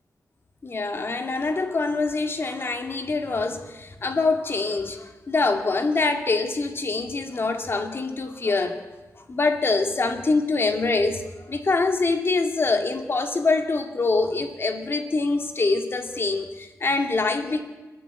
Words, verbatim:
Yeah, and another conversation I needed was about change. The one that tells you change is not something to fear, but uh, something to embrace because it is uh, impossible to grow if everything stays the same and life